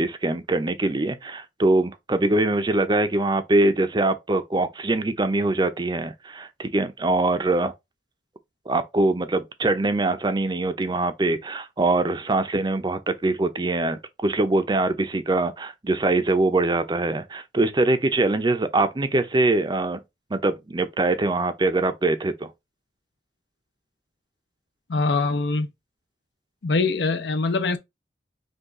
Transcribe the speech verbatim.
Scan करने के लिए। तो कभी-कभी मुझे लगा है कि वहाँ पे जैसे आपको ऑक्सीजन की कमी हो जाती है, ठीक है? और आपको मतलब चढ़ने में आसानी नहीं होती वहाँ पे और सांस लेने में बहुत तकलीफ होती है। कुछ लोग बोलते हैं आरबीसी का जो साइज है वो बढ़ जाता है। तो इस तरह के चैलेंजेस आपने कैसे अ, मतलब निपटाए थे वहाँ पे अगर आप गए थे तो? अम, भाई अ, अ, मतलब